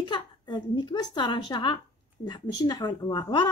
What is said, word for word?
ميك مستراجعة ماشي نحو الوراء